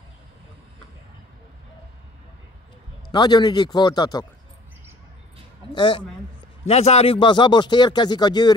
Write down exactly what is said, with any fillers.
Nagyon ügyik voltatok. E, ne zárjuk be az abost, érkezik a Győri.